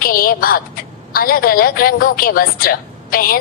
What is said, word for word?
के लिए भक्त अलग अलग रंगों के वस्त्र पहन